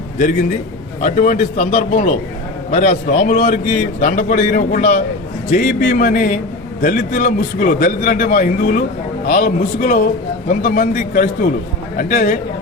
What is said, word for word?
జరిగింది. అటువంటి సందర్భంలో మరి ఆ స్వాముల వారికి దండ కూడా ఇవ్వకుండా జై భీమ్ అని దళితుల ముసుగులో, దళితులు అంటే మా హిందువులు, వాళ్ళ ముసుగులో కొంతమంది క్రైస్తవులు అంటే